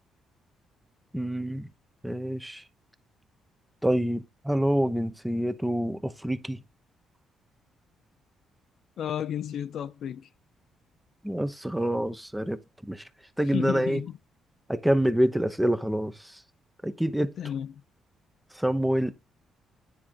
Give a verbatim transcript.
مم، ماشي. طيب هل هو جنسيته أفريقي؟ اه، جنسيته افريقي. بس خلاص عرفت، مش محتاج إن أنا إيه أكمل بقية الأسئلة خلاص. أكيد إنتو. تمام. صامويل